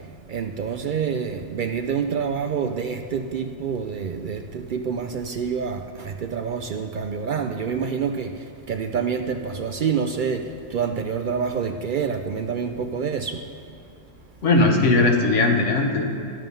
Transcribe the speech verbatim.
Entonces, venir de un trabajo de este tipo, de, de este tipo más sencillo a, a este trabajo ha sido un cambio grande. Yo me imagino que, que a ti también te pasó así. No sé, tu anterior trabajo de qué era, coméntame un poco de eso. Bueno, es que yo era estudiante de antes.